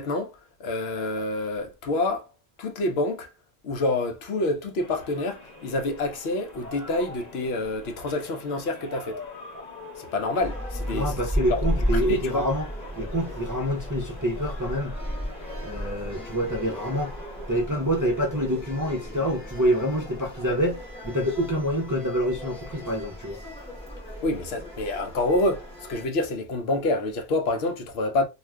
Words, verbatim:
Maintenant, euh, toi, toutes les banques ou genre tous tous tes partenaires, ils avaient accès aux détails de tes, euh, des transactions financières que tu as faites. C'est pas normal. C'est des, ah, parce que les comptes étaient rarement, les comptes étaient rarement disponibles sur paper quand même. Euh, tu vois, tu avais rarement, tu avais plein de boîtes, tu n'avais pas tous les documents, et cetera. Où tu voyais vraiment juste les parts qu'ils avaient, mais tu n'avais aucun moyen de connaître la valorisation de l'entreprise, par exemple, tu vois. Oui, mais, ça, mais encore heureux. Ce que je veux dire, c'est les comptes bancaires. Je veux dire, toi, par exemple, tu ne trouverais pas